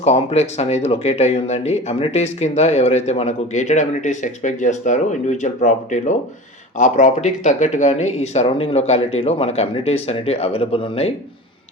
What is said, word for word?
Complex అనేది locate అయ్యి ఉందండి. అమ్యూనిటీస్ కింద ఎవరైతే మనకు గేటెడ్ అమ్యూనిటీస్ ఎక్స్పెక్ట్ చేస్తారో ఇండివిజువల్ ప్రాపర్టీలో, ఆ ప్రాపర్టీకి తగ్గట్టుగానే ఈ సరౌండింగ్ లొకాలిటీలో మనకు అమ్యూనిటీస్ అనేవి అవైలబుల్ ఉన్నాయి.